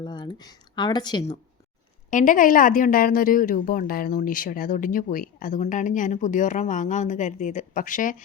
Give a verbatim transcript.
ഉള്ളതാണ്. അവിടെ ചെന്നു. എൻ്റെ കയ്യിൽ ആദ്യം ഉണ്ടായിരുന്നൊരു രൂപം ഉണ്ടായിരുന്നു ഉണ്ണീശോയുടെ, അത് ഒടിഞ്ഞു പോയി. അതുകൊണ്ടാണ് ഞാൻ പുതിയൊരെണ്ണം വാങ്ങാമെന്ന് കരുതിയത്. പക്ഷേ